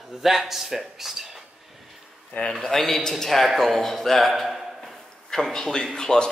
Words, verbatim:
that's fixed. And I need to tackle that complete cluster.